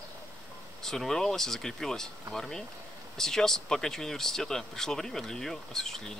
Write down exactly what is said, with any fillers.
сформировалась и закрепилась в армии. А сейчас, по окончании университета, пришло время для ее осуществления.